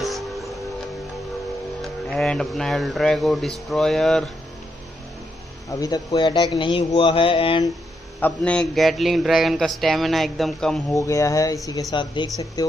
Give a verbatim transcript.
And अपना एल्ड्रैगो destroyer, अभी तक कोई अटैक नहीं हुआ है। एंड अपने गैटलिंग ड्रैगन का स्टैमिना एकदम कम हो गया है, इसी के साथ देख सकते हो।